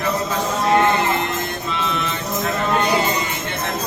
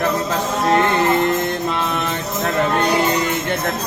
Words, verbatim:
श्रीमाक्षरवे